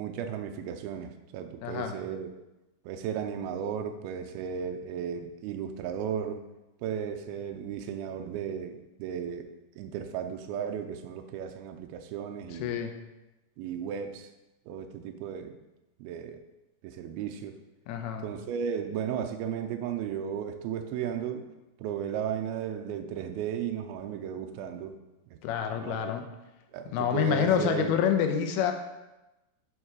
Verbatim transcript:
muchas ramificaciones. O sea, tú puedes ser, puedes ser animador, puedes ser eh, ilustrador, puedes ser diseñador de, de interfaz de usuario, que son los que hacen aplicaciones Sí. y, y webs, todo este tipo de, de, de servicios. Ajá. Entonces, bueno, básicamente cuando yo estuve estudiando, probé la vaina del, del tres D y no joder, me quedó gustando. Esto, Claro, claro. tú No, me puedes imagino, o sea, que hacer. tú renderizas